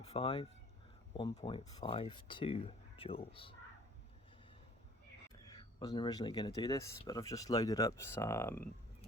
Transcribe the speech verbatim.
five, one point five two joules. Wasn't originally going to do this, but I've just loaded up some